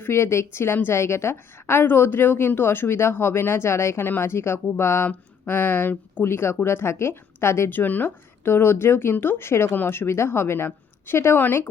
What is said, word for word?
ফিরে দেখছিলাম জায়গাটা। আর রোদ্রেও কিন্তু অসুবিধা হবে না যারা এখানে মাঝি কাকু বা কুলি কাকুরা থাকে তাদের জন্য, তো রোদ্রেও কিন্তু সেরকম অসুবিধা হবে না, সেটাও অনেক